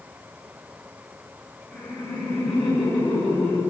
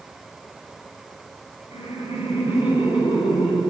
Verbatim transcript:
(no speech)